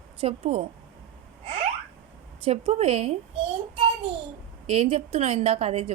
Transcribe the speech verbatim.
చెప్పు చెప్పువే ఏం చెప్తున్నావు ఇందాక అదే చెప్పు.